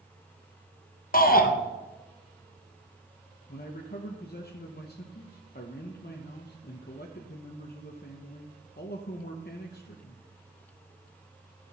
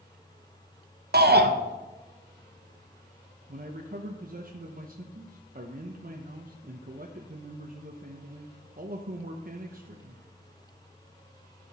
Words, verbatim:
When I recovered possession of my sentence, I ran to my house and collected the members of the family, all of whom were panic-stricken.